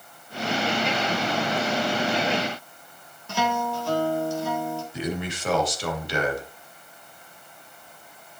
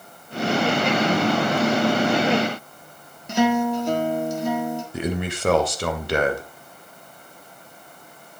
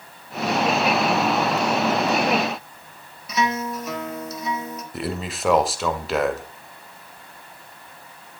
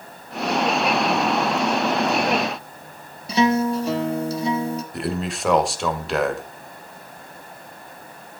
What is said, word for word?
The enemy fell stone dead.